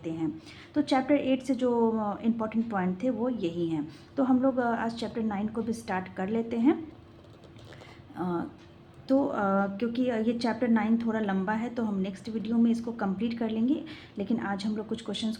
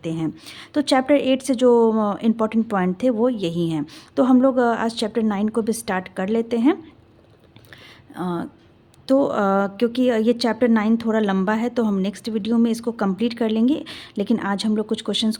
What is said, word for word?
हैं। तो chapter eight से जो इम्पॉर्टेंट पॉइंट थे वो यही हैं। तो हम लोग आज चैप्टर नाइन को भी स्टार्ट कर लेते हैं। तो uh, क्योंकि ये चैप्टर नाइन थोड़ा लंबा है तो हम नेक्स्ट वीडियो में इसको कंप्लीट कर लेंगे, लेकिन आज हम लोग कुछ क्वेश्चंस